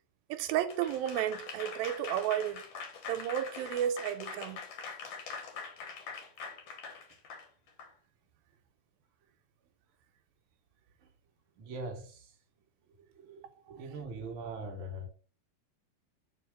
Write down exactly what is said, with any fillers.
It's like the moment I try to avoid it, the more curious I become. Yes, you know, you are